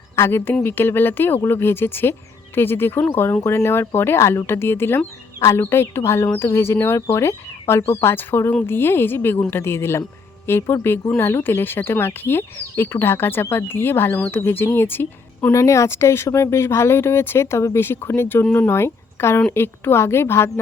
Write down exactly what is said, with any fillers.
আগের দিন বিকেলবেলাতেই ওগুলো ভেজেছে। তো এই যে দেখুন গরম করে নেওয়ার পরে আলুটা দিয়ে দিলাম। আলুটা একটু ভালো মতো ভেজে নেওয়ার পরে অল্প পাঁচ ফোড়ন দিয়ে এই যে বেগুনটা দিয়ে দিলাম। এরপর বেগুন আলু তেলের সাথে মাখিয়ে একটু ঢাকা চাপা দিয়ে ভালো মতো ভেজে নিয়েছি। উনানে আঁচটা এই সময় বেশ ভালোই রয়েছে, তবে বেশিক্ষণের জন্য নয়, কারণ একটু আগেই ভাত